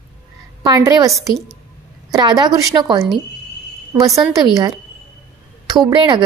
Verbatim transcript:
पांढरे वस्ती, राधाकृष्ण कॉलनी, वसंत विहार, थोबडे नगर,